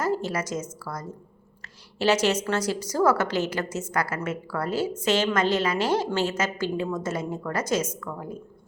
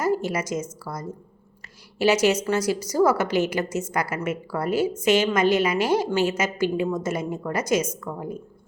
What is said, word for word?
ఇలా చేసుకోవాలి. ఇలా చేసుకున్న చిప్స్ ఒక ప్లేట్లోకి తీసి పక్కన పెట్టుకోవాలి. సేమ్ మళ్ళీ ఇలానే మిగతా పిండి ముద్దలన్నీ కూడా చేసుకోవాలి.